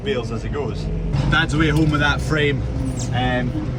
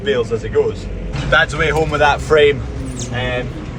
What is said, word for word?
bails as it goes. Dad's away home with that frame. Um,